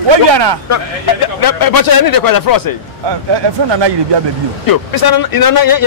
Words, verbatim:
What you are? But I need to quite a frosty. A friend and I will be a baby. You, Mister